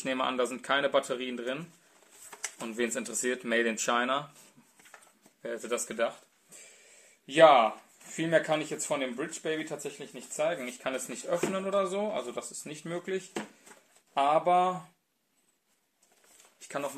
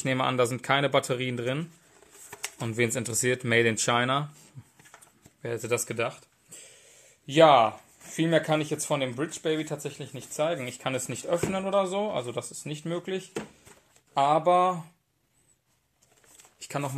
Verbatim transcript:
Ich nehme an, da sind keine Batterien drin. Und wen es interessiert, Made in China. Wer hätte das gedacht? Ja, viel mehr kann ich jetzt von dem Bridge Baby tatsächlich nicht zeigen. Ich kann es nicht öffnen oder so, also das ist nicht möglich. Aber ich kann noch